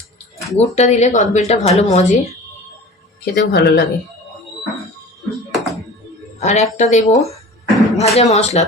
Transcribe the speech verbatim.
গুড়টা দিলে কদবেলটা ভালো মজে, খেতেও ভালো লাগে। আর একটা দেব ভাজা মশলা।